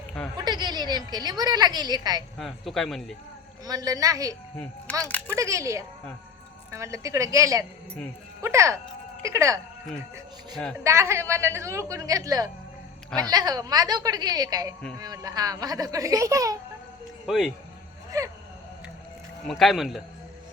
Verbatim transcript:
कुठे गेली नेमके? लिंबोऱ्याला गेली काय? तू काय म्हणली? म्हणलं नाही. मग कुठे गेली? म्हटलं तिकडे गेल्यात. कुठं? तिकडं. दादा मनाने ओळखून घेतलं. म्हटलं माधवकडे गेली काय? म्हटलं हा माधवकडे गेली. होय. मग काय म्हणलं?